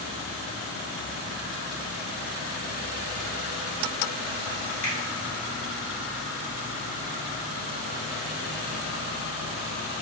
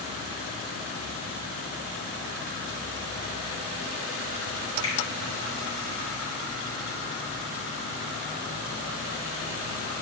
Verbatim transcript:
(no speech)